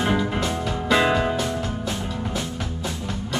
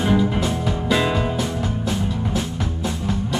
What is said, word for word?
(no speech)